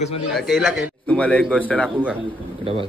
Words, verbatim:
केला तुम्हाला एक गोष्ट दाखवू का?